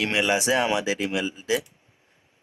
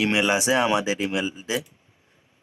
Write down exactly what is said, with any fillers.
email আছে আমাদের ইমেলে